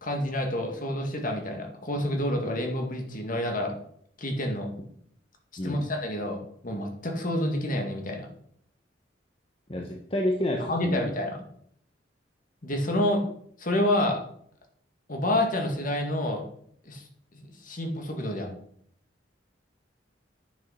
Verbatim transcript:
感じになると想像してたみたいな、高速道路とかレインボーブリッジに乗りながら聞いてんの質問したんだけど、うん、もう全く想像できないよねみたいな。いや絶対できない。聞いてたみたいな。でそのそれはおばあちゃんの世代の進歩速度じゃん。